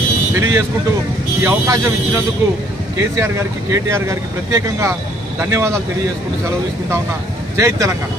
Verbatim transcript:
తెలియజేసుకుంటూ ఈ అవకాశం ఇచ్చినందుకు కేసీఆర్ గారికి కేటీఆర్ గారికి ప్రత్యేకంగా ధన్యవాదాలు తెలియజేసుకుంటూ సెలవు తీసుకుంటా ఉన్నా. జై తెలంగాణ.